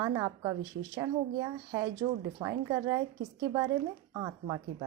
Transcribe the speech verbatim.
ज्ञान आपका विशेषण हो गया है जो डिफाइन कर रहा है किसके बारे में, आत्मा के बारे में।